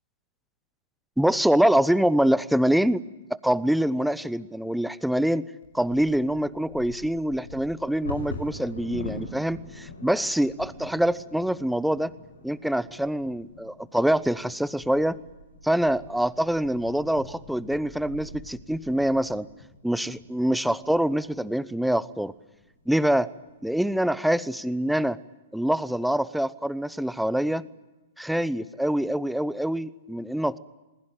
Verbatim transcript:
بص، والله العظيم هم الاحتمالين قابلين للمناقشه جدا، والاحتمالين قابلين لان هم يكونوا كويسين، والاحتمالين قابلين ان هم يكونوا سلبيين، يعني فاهم. بس اكتر حاجه لفتت نظري في الموضوع ده، يمكن عشان طبيعتي الحساسه شويه، فانا اعتقد ان الموضوع ده لو اتحط قدامي، فانا بنسبه ستين في المية مثلا مش مش هختاره، بنسبه اربعين في المية هختاره. ليه بقى؟ لان انا حاسس ان انا اللحظه اللي اعرف فيها افكار الناس اللي حواليا، خايف قوي قوي قوي قوي من ان